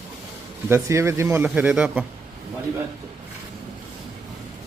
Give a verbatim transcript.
ਦੱਸੀਏ ਵੀਰ ਜੀ ਮੁੱਲ ਫਿਰ ਇਹਦਾ ਆਪਾਂ